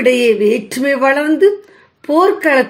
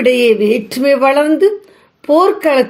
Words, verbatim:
இடையே வேற்றுமை வளர்ந்து போர்க்கள